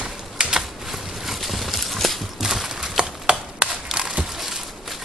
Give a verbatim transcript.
(no speech)